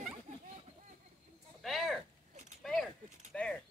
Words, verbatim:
Bear! Bear! Bear!